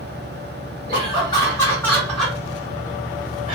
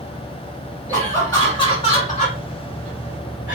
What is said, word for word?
(no speech)